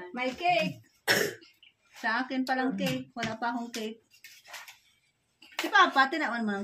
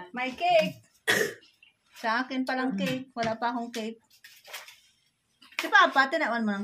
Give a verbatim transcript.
May cake. Sa akin palang cake. Wala pa akong cake. Si Papa, tinawan mo ng